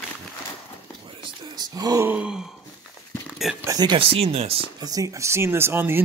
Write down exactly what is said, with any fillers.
What is this? Oh, it, I think I've seen this. I think I've seen this on the